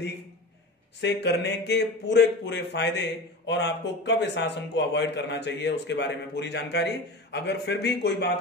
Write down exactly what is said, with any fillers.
से करने के पूरे पूरे फायदे और आपको कब इस आसन को अवॉइड करना चाहिए उसके बारे में पूरी जानकारी। अगर फिर भी कोई बात